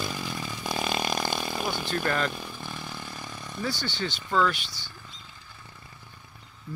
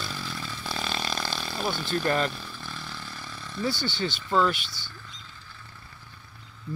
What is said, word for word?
That wasn't too bad. And this is his first